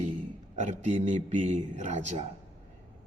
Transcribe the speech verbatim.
Artini P. Raja.